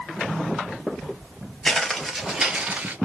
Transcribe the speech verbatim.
(no speech)